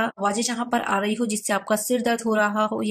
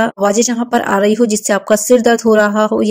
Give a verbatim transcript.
आवाजें जहाँ पर आ रही हो जिससे आपका सिर दर्द हो रहा हो